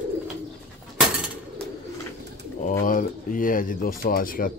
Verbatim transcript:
और ये है जी दोस्तों आज का